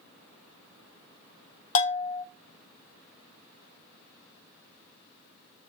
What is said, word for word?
(no speech)